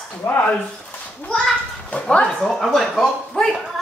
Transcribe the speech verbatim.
Wow. What? Wait, what? I want it, Cole. I want it, Cole. Wait.